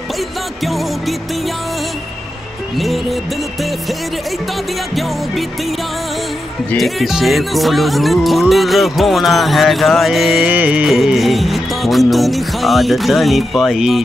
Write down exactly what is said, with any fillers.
ਪਹਿਲਾਂ ਕਿਉਂ ਕੀਤੀਆਂ ਮੇਰੇ ਦਿਲ ਤੇ ਫਿਰ ਇਦਾਂ ਦੀਆਂ ਕਿਉਂ ਬੀਤੀਆਂ ਜੇ ਕਿਸੇ ਕੋਲੋਂ ਦੂਰ ਹੋਣਾ ਹੈਗਾ ਏ ਉਹਨੂੰ ਆਦਤ ਨਹੀਂ ਪਾਈ